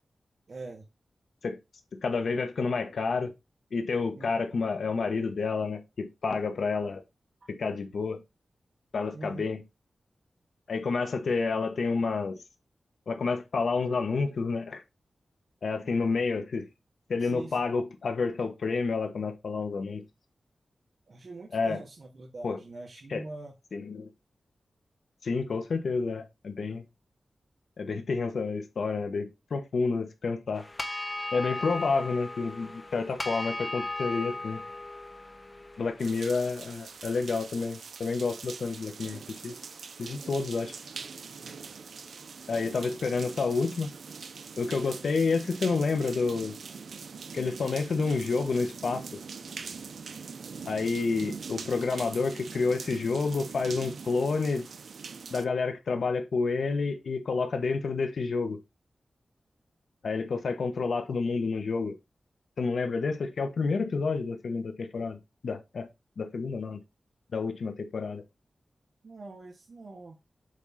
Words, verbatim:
É. Você, cada vez vai ficando mais caro. E tem o cara que uma, é o marido dela, né? Que paga pra ela ficar de boa, pra ela ficar Uhum. bem. Aí começa a ter, ela tem umas. Ela começa a falar uns anúncios, né? É assim no meio, se, se ele não Sim, paga sim. o- a versão premium, ela começa a falar uns anúncios. Achei muito É, tenso, na pô, verdade, né? Achei é, uma. sim, sim, com certeza. É, é bem, é bem tensa a história, é bem profunda se pensar. É bem provável, né? Que, de certa forma que aconteceria assim. Black Mirror é, é, é legal também. Também gosto bastante de Black Mirror. Assisti, assisti de todos, acho. Aí eu tava esperando essa última. O que eu gostei, esse que você não lembra do. Que eles estão dentro de um jogo no espaço. Aí o programador que criou esse jogo faz um clone da galera que trabalha com ele e coloca dentro desse jogo. Aí ele consegue controlar todo mundo no jogo. Você não lembra desse? Acho que é o primeiro episódio da segunda temporada. Da, é, da segunda não, da última temporada. Não, esse não.